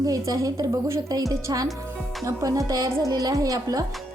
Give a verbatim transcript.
घ्यायचं आहे। तर बघू शकता इथे छान पन्हा तयार झालेला आहे आपलं।